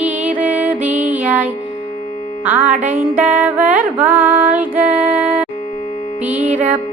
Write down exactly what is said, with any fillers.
இறுதியாய் அடைந்தவர் வாழ்க. பிறப்பு